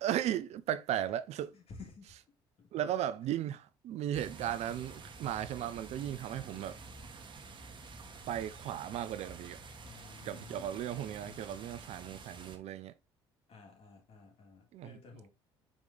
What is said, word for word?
เอ้ยแปลกๆแล้วแล้วก็แบบยิ่งมีเหตุการณ์นั้นมาใช่ไหมมันก็ยิ่งทำให้ผมแบบไปขวามากกว่าเดิมอีกกับเกี่ยวกับเรื่องพวกนี้นะเกี่ยวกับเรื่องสายมูสายมูอะไรเงี้ยอ่าอ่าอ่าอ่าเออแต่ผม